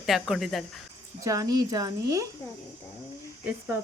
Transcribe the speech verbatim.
ಹಾಕ್ಕೊಂಡಿದ್ದಾಳೆ. Johnny Johnny S Babu